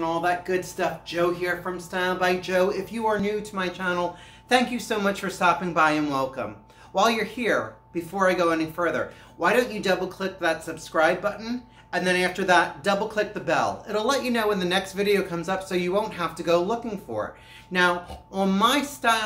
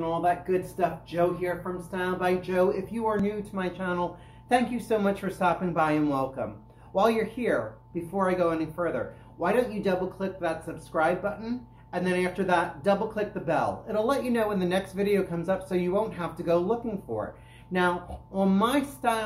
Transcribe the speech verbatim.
all that good stuff. Joe here from Style by Joe. If you are new to my channel, thank you so much for stopping by and welcome. While you're here, before I go any further, why don't you double click that subscribe button, and then after that double click the bell. It'll let you know when the next video comes up so you won't have to go looking for it. Now on my Style